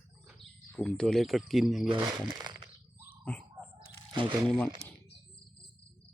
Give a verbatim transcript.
กลุ่มตัวเล็กก็กินอย่างเดียวครับให้ตัวนี้มั่ง